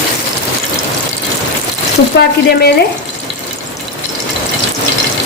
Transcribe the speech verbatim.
ಉಪ್ಪು ಹಾಕಿದ ಮೇಲೆ